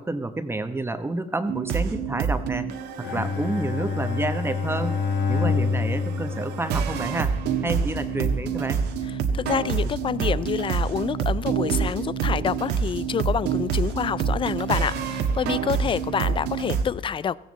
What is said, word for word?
tin vào cái mẹo như là uống nước ấm buổi sáng giúp thải độc nè, hoặc là uống nhiều nước làm da nó đẹp hơn. Những quan điểm này có cơ sở khoa học không bạn ha? Hay chỉ là truyền miệng thôi bạn? Thực ra thì những cái quan điểm như là uống nước ấm vào buổi sáng giúp thải độc á, thì chưa có bằng chứng khoa học rõ ràng đó bạn ạ. Bởi vì cơ thể của bạn đã có thể tự thải độc